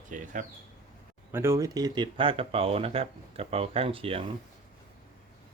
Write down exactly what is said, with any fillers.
โอเคครับมาดูวิธีติดผ้ากระเป๋านะครับกระเป๋าข้างเฉียง